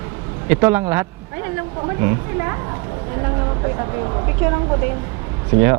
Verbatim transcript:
Ito lang lahat? Ayan lang po. Hmm. Sila. Yan lang naman po yung tabi mo. Picture lang po din. Sige ho.